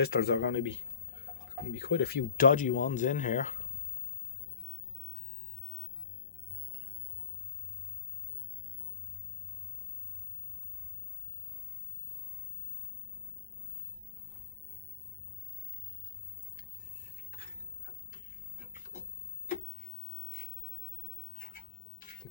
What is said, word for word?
Listers are going to be there's going to be quite a few dodgy ones in here.